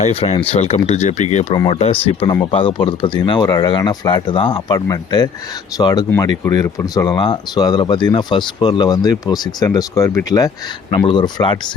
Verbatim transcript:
Hi friends, welcome to JBK promoters. இப்போ நம்ம பார்க்க போகிறது பார்த்திங்கன்னா ஒரு அழகான ஃப்ளாட்டு தான், அப்பார்ட்மெண்ட்டு. ஸோ அடுக்குமாடி குடியிருப்புன்னு சொல்லலாம். ஸோ அதில் பார்த்திங்கன்னா ஃபர்ஸ்ட் ஃப்ளோரில் வந்து இப்போது சிக்ஸ் ஹண்ட்ரட் ஸ்கொயர் ஃபீட்டில் நம்மளுக்கு ஒரு ஃப்ளாட்